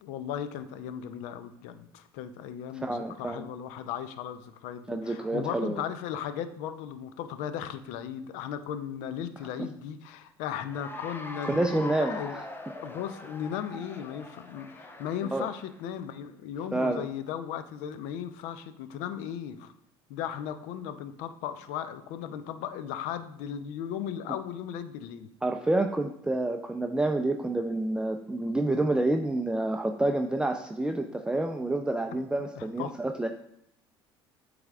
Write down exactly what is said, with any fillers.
والله كانت أيام جميلة أوي بجد، كانت أيام فعلا وذكرى حلوة، فعلا. الواحد عايش على الذكريات دي. كانت ذكريات وبرضه أنت حلوة. عارف الحاجات برضه اللي مرتبطة بيها دخلة العيد، احنا كنا ليلة العيد دي، احنا كنا كناش بننام. ال- بص ننام ايه؟ ما ينفع، ما اه ينفعش تنام، ما ي- يوم فعلا. زي ده ووقت زي ده ما ينفعش تنام ايه؟ ده احنا كنا بنطبق شوية، كنا بنطبق لحد اليوم الأول، يوم العيد بالليل. حرفيا كنت كنا بنعمل ايه؟ كنا بن... بنجيب هدوم العيد نحطها جنبنا على السرير، انت فاهم، ونفضل قاعدين بقى مستنيين صلاة العيد.